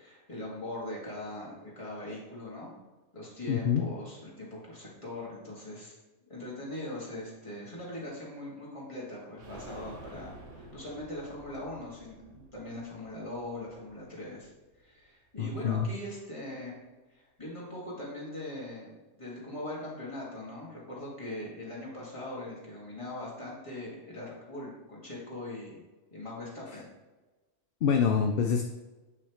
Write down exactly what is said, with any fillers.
el onboard de cada, de cada vehículo, ¿no? Los Ujú. tiempos, el tiempo por sector. Entonces, entretenido. Es, este, es una aplicación muy, muy completa, pues, para, para no solamente la Fórmula Uno, sino también la Fórmula dos, la Fórmula tres. Y Ok. bueno, aquí este, viendo un poco también de, de cómo va el campeonato, ¿no? Recuerdo que el año pasado el que dominaba bastante era Red Bull, con Checo y, y Max Verstappen. Bueno, pues es